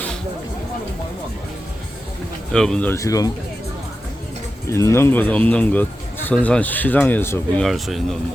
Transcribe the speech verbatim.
여러분들 지금 있는 것 없는 것 선산 시장에서 구매할 수 있는